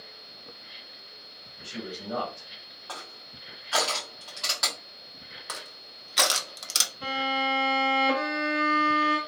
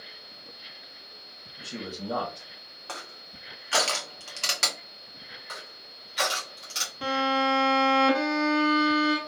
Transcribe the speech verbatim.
She was not.